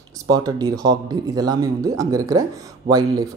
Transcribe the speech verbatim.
Spotted deer, hack deer, இதெல்லாமே வந்து அங்கே இருக்கிற வைல்ட் லைஃப்.